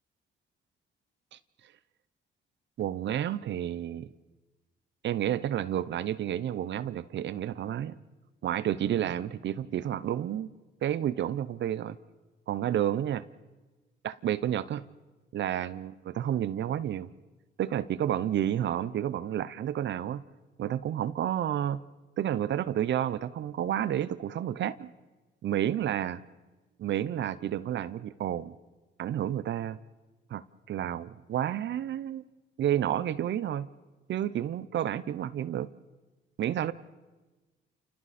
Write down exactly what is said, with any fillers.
Quần áo thì em nghĩ là chắc là ngược lại như chị nghĩ nha. Quần áo bên Nhật thì em nghĩ là thoải mái, ngoại trừ chị đi làm thì chị phải chỉ phải mặc đúng cái quy chuẩn trong công ty thôi. Còn ra đường đó nha, đặc biệt của Nhật á, là người ta không nhìn nhau quá nhiều. Tức là chị có bận dị hợm, chị có bận lạ tới cỡ nào á, người ta cũng không có, tức là người ta rất là tự do, người ta không có quá để ý tới cuộc sống người khác. Miễn là miễn là chị đừng có làm cái gì ồn ảnh hưởng người ta, hoặc là quá gây nổi gây chú ý thôi. Chứ chị muốn cơ bản chị muốn mặc gì cũng được, miễn sao nó